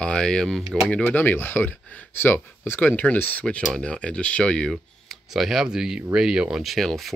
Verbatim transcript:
I am going into a dummy load. So let's go ahead and turn this switch on now and just show you. So I have the radio on channel four.